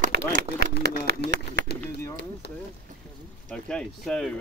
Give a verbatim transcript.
Right. Nick, you should do the honors there. Okay, so